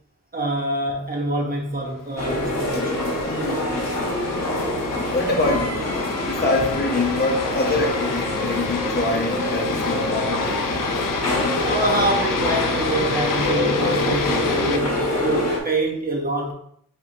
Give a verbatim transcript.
uh, environment for uh, students. What about besides reading? What other activities do you enjoy as a student? Uh, I would like to have to personally to paint a lot